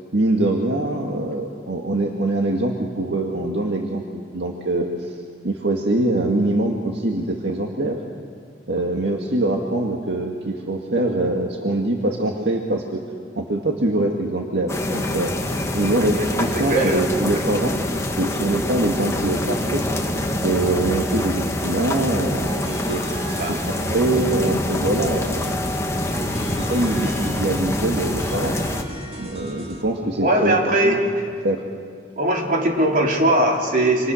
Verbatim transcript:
Mine de rien, heu, on on est on est un exemple pour eux, on donne l'exemple. Donc heu, il faut essayer un minimum possible d'être exemplaire, heu, mais aussi leur apprendre que qu'il faut faire, heu, ce qu'on dit, pas ce qu'on fait, parce qu'on peut pas toujours être exemplaire. Donc heu, ils ont des restrictions sur sur le Coran et sur ne pas les influer parfaits et orienter les étudiants, heu, après, heu, voilà, comme il a demandé, voilà, heu, je pense que c'est Ouais, mais très après, faire. moi je crois qu'ils n'ont pas le choix. C'est c'est